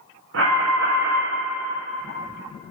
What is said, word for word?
(no speech)